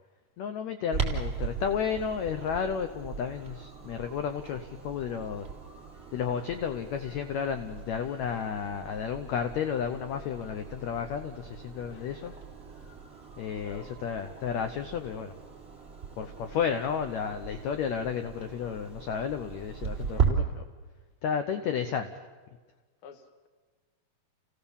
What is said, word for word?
No, no mete algún booster. Está bueno, es raro, es como también es- me recuerda mucho al hip hop de los de los ochenta porque casi siempre hablan de alguna de algún cartel o de alguna mafia con la que están trabajando, entonces siempre hablan de eso. Eh, eso está, está gracioso, pero bueno, por, por fuera, ¿no? La, la historia, la verdad que no prefiero no saberlo porque debe ser bastante oscuro, pero está, está interesante.